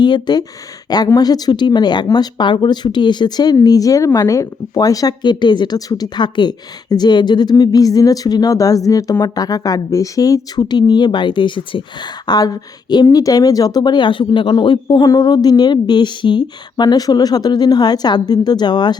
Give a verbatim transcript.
বিয়েতে এক মাসের ছুটি মানে এক মাস পার করে ছুটি এসেছে, নিজের মানে পয়সা কেটে যেটা ছুটি থাকে যে যদি তুমি বিশ দিনের ছুটি নাও দশ দিনের তোমার টাকা কাটবে, সেই ছুটি নিয়ে বাড়িতে এসেছে। আর এমনি টাইমে যতবারই আসুক না কেন ওই পনেরো দিনের বেশি মানে ষোলো সতেরো দিন হয়, চার দিন তো যাওয়া আসা